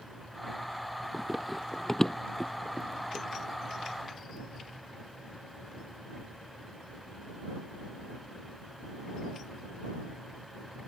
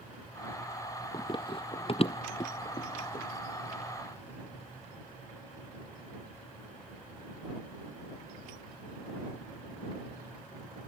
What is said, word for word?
(no speech)